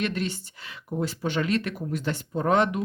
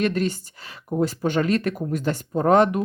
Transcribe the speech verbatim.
щедрість, когось пожаліти, комусь дасть пораду.